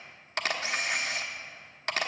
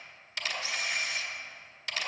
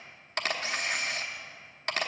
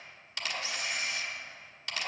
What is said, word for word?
(no speech)